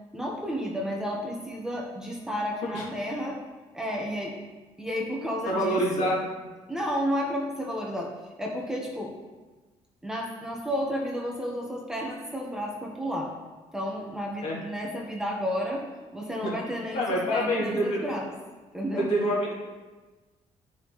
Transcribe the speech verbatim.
Não punida, mas ela precisa de estar aqui na Terra. É, e aí, e aí por causa Pra disso. valorizar. Não, não é pra ser valorizado. É porque, tipo, na, na sua outra vida você usou suas pernas e seus braços pra pular. Então, na vida, É. nessa vida agora, você não vai ter nem Ah, suas mas pernas parabéns, nem seus você braços. Entendeu? teve uma vida.